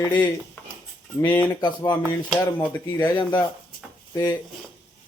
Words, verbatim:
ਜਿਹੜੇ ਮੇਨ ਕਸਬਾ ਮੇਨ ਸ਼ਹਿਰ ਮੁੱਦਕੀ ਰਹਿ ਜਾਂਦਾ ਤੇ